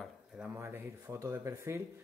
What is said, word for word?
Le damos a elegir foto de perfil